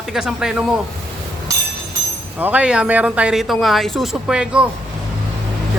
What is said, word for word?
tigas ang preno mo. Okay, uh, meron tayo rito nga uh, Isuzu Fuego.